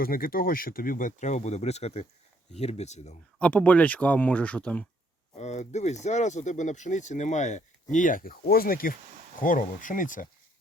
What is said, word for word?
Ознаки того, що тобі треба буде бризкати гербіцидом. А по болячкам може що там? Дивись, зараз у тебе на пшениці немає ніяких ознаків хвороби. Пшениця